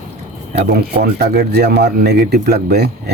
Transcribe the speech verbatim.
এবং কন্টাক্টের যে আমার নেগেটিভ লাগবে